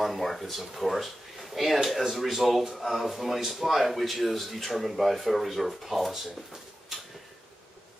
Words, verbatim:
bond markets, of course, and as a result of the money supply, which is determined by Federal Reserve policy.